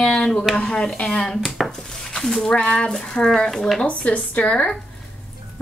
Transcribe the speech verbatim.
And we'll go ahead and grab her little sister.